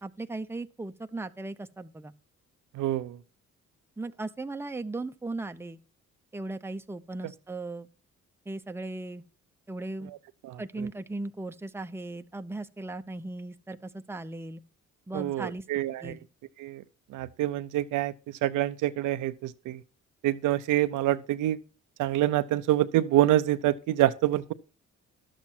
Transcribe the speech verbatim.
आपले काही-काही खोचक नातेवाईक असतात बघा. हो. मग असे मला एक दोन फोन आले. एवढं काही सोपं क नसतं. हे सगळे एवढे अरे बापरे! कठीण-कठीण कोर्सेस आहेत. अभ्यास केला नाहीस तर कसं चालेल? बघ हो, झाली ते आहे. सुट्टी. ते नाते म्हणजे काय ते सगळ्यांच्याकडे आहेतच ते. ते एकदम असे मला वाटतं, की चांगल्या नात्यांसोबत ते बोनस देतात, की जास्त पण खूप